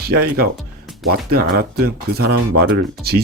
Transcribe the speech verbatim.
씨아이가 왔든 안 왔든 그 사람 말을 지